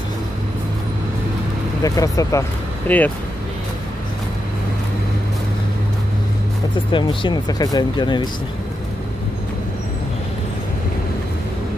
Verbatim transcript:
Да красота. Привет. Оце стоїть мужчина, це хазяїн п'яної вишні.